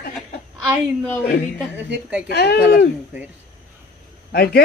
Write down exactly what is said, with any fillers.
Ay, no, abuelita. Así que hay que tocar a las mujeres. ¿Hay qué?